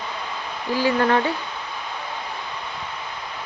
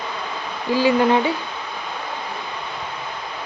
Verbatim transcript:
ಇಲ್ಲಿಂದ ನೋಡಿ